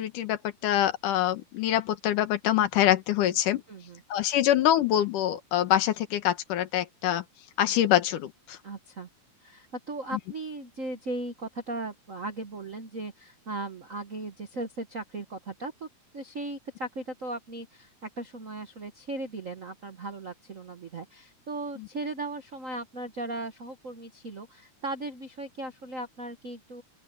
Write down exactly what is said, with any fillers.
সিকিউরিটির ব্যাপারটা আ নিরাপত্তার ব্যাপারটা মাথায় রাখতে হয়েছে। হুম, হুম। আ সেজন্যও বলব আ বাসা থেকে কাজ করাটা একটা আশীর্বাদ স্বরূপ। আচ্ছা। আ তো হুম। আপনি যে যেই কথাটা আগে বললেন যে আম আগে যে সেলস এর চাকরির কথাটা, তো সেই চাকরিটা তো আপনি একটা সময় আসলে ছেড়ে দিলেন। আপনার ভালো লাগছিল না বিধায়। তো হুম। ছেড়ে দেওয়ার সময় আপনার যারা সহকর্মী ছিল, তাদের বিষয়ে কি আসলে আপনার কি একটু